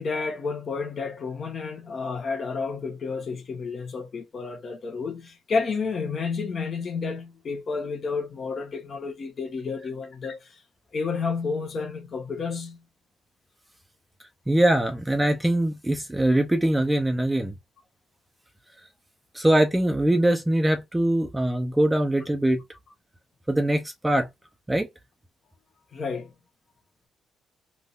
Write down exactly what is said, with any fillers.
At one point that Roman and uh, had around fifty or sixty millions of people under the rule. Can you imagine managing that people without modern technology? They didn't even the even have phones and computers. Yeah, and I think it's uh, repeating again and again. So I think we just need have to uh, go down a little bit for the next part, right? Right.